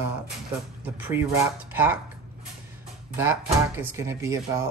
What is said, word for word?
uh, the, the pre-wrapped pack. That pack is going to be about